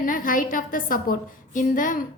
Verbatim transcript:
height of the support இந்த